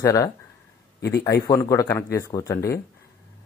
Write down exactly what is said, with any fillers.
సరే ఇది ఐఫోన్ కూడా కనెక్ట్ చేసుకోవచ్చండి.